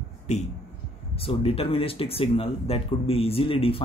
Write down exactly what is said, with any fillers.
T. So deterministic signal that could be easily defined